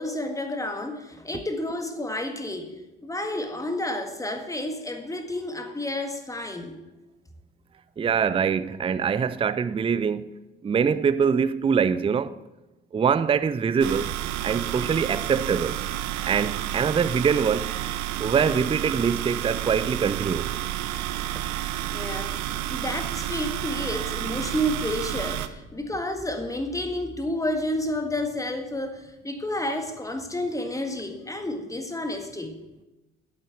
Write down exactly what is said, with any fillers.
underground, it grows quietly, while on the surface everything appears fine. Yeah, right. And I have started believing many people live two lives, you know, one that is visible and socially acceptable, and another hidden one where repeated mistakes are quietly continued. Yeah, that speed creates emotional pressure because maintaining two versions of the self uh, requires constant energy and dishonesty.